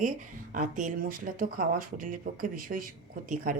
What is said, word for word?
আর তেল মশলা তো খাওয়া শরীরের পক্ষে ভীষণ ক্ষতিকারক।